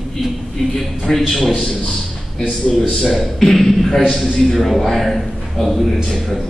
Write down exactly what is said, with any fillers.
You, you get three choices, as Lewis said. Christ is either a liar, a lunatic, or the